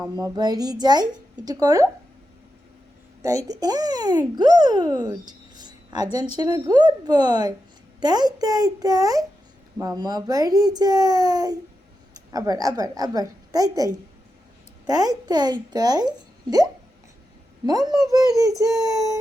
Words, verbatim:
মামা বাড়ি যাই একটু করো তাই হ্যাঁ গুড আজান শোনা গুড বয় তাই তাই তাই মামা বাড়ি যাই আবার আবার আবার তাই তাই তাই তাই তাই দে মামা বাড়ি যাই।